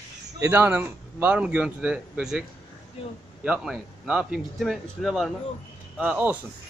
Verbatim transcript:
Eda Hanım, var mı görüntüde böcek? Yok. Yapmayın. Ne yapayım? Gitti mi? Üstünde var mı? Yok. Ha, olsun.